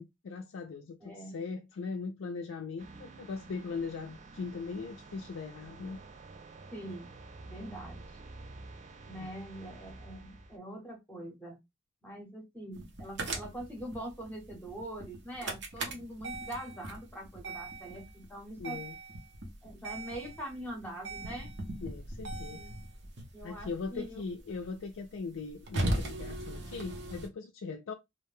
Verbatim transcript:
Graças a Deus deu tudo É. certo, né, muito planejamento, negócio bem planejadinho também é difícil de dar errado, né. Sim, verdade. Né, e é é é outra coisa. Mas, assim, ela ela conseguiu bons fornecedores, né, todo mundo muito engajado pra coisa dar certo, então isso é É. é já é meio caminho andado, né. É, com certeza. Eu Aqui, eu acho vou ter que que eu vou ter que atender uma ligação aqui, mas depois eu te retorno.